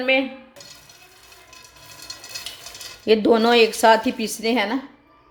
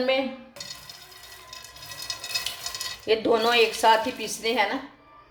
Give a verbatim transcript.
में ये दोनों एक साथ ही पीसने हैं ना,